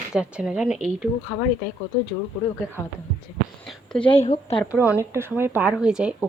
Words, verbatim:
যাচ্ছে না জানো, এইটুকু খাবারই তাই কত জোর করে ওকে খাওয়াতে হচ্ছে। তো যাই হোক, তারপরে অনেকটা সময় পার হয়ে যায়, ও